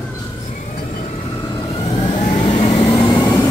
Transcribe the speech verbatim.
(no speech)